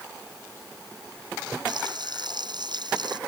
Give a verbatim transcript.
(no speech)